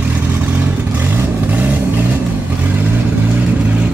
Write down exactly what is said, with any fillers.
(no speech)